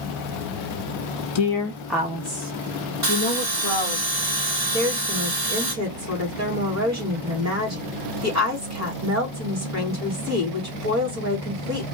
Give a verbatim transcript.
Dear Alice, you know what flows? There's the most intense sort of thermal erosion you can imagine. The ice cap melts in the spring to a sea, which boils away completely.